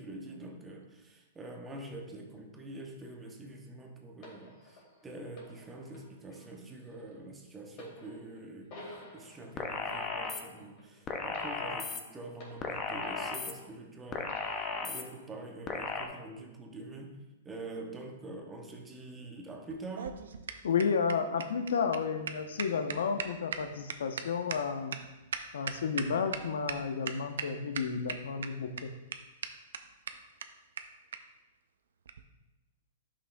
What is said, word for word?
je le dis. Donc, euh, euh, moi, j'ai bien compris et je te remercie vivement pour euh, tes différentes explications sur euh, la situation que je suis en train de vivre actuellement. Après, je dois normalement te laisser parce que je dois aller préparer un autre rendu pour demain. Euh, donc, euh, on se dit à plus tard. Oui, euh, à plus tard. Oui. Merci également pour ta participation à, à ce débat qui m'a également permis d'apprendre beaucoup.